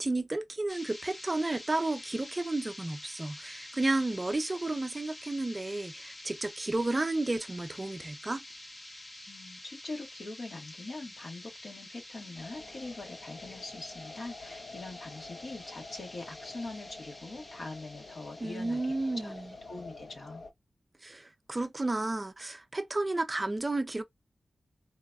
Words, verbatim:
루틴이 끊기는 그 패턴을 따로 기록해 본 적은 없어. 그냥 머릿속으로만 생각했는데 직접 기록을 하는 게 정말 도움이 될까? 음, 실제로 기록을 남기면 반복되는 패턴이나 트리거를 발견할 수 있습니다. 이런 방식이 자책의 악순환을 줄이고 다음에는 더 유연하게 대처하는 데 음, 도움이 되죠. 그렇구나. 패턴이나 감정을 기록